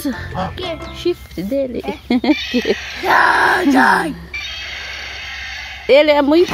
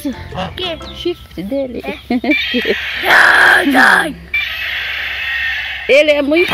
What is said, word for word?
Che shift dele. Ele é muito